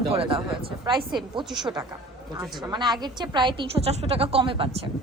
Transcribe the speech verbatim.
করে দেওয়া হয়েছে। প্রাইস সেম পঁচিশশো টাকা। আচ্ছা, মানে আগের চেয়ে প্রায় তিনশো চারশো টাকা কমে পাচ্ছে।